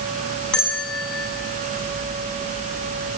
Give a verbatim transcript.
(no speech)